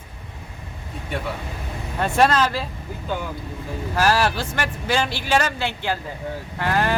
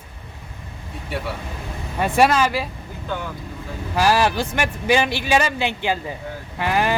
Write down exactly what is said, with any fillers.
İlk defa. Ha sen abi? İlk defa. Ha kısmet benim ilklerime denk geldi. Evet. Ha.